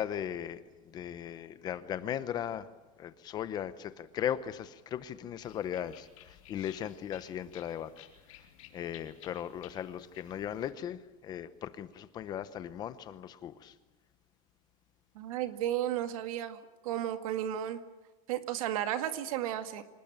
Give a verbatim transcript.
de, de, de, de almendra, soya, etcétera. Creo que esas, creo que sí tienen esas variedades. Y leche anti, así entera de vaca. Eh, pero o sea, los que no llevan leche, eh, porque incluso pueden llevar hasta limón, son los jugos. Ay, ve, no sabía cómo con limón. Pe- O sea, naranja sí se me hace.